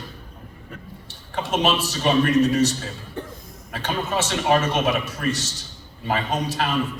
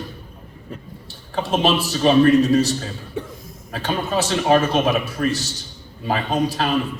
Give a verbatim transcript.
A couple of months ago, I'm reading the newspaper. I come across an article about a priest in my hometown of